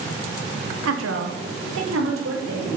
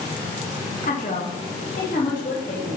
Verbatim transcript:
Adro, think how much work they do.